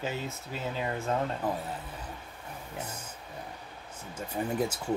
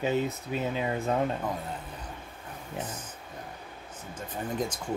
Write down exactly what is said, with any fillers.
I used to be in Arizona. Oh, that, yeah. That was, yeah. Yeah. So it finally gets cool.